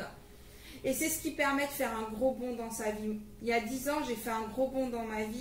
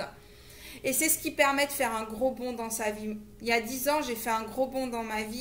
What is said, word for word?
Et c'est ce qui permet de faire un gros bond dans sa vie. Il y a dix ans, j'ai fait un gros bond dans ma vie.